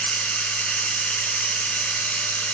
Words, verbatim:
(no speech)